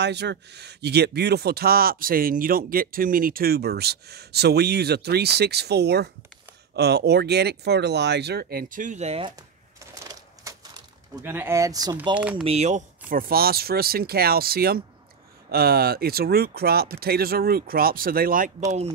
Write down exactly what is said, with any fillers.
You get beautiful tops and you don't get too many tubers. So we use a three six four uh, organic fertilizer, and to that we're going to add some bone meal for phosphorus and calcium. Uh, it's a root crop. Potatoes are root crops, so they like bone meal.